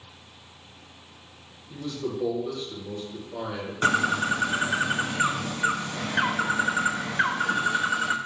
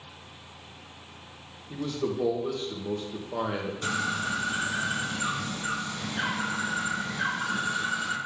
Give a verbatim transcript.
He was the boldest and most defiant.